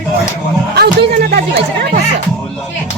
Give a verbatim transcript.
आउ दुईजना दाजुभाइ चाहिँ कहाँ बस्छ?